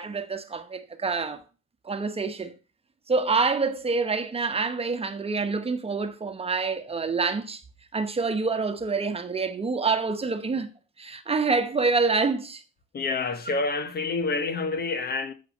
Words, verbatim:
with this con- uh, conversation. So I would say right now I'm very hungry and looking forward for my uh, lunch. I'm sure you are also very hungry and you are also looking ahead for your lunch. Yeah, sure. I'm feeling very hungry, and